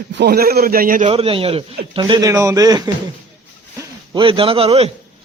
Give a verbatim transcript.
ਪਹੁੰਚ ਜਾਏ ਤਾਂ ਰਜਾਈਆਂ ਜਾਓ ਰਜਾਈਆਂ ਚ ਠੰਡੇ ਦਿਨ ਆਉਂਦੇ ਓਏ ਏਦਾਂ ਨਾ ਕਰ ਓਏ